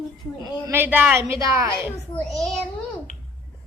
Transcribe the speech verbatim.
ไม่ได้ไม่ได้หนูถูเอง